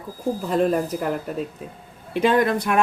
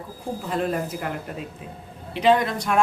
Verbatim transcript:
খুব ভালো লাগছে কালারটা দেখতে। এটা এরকম সারা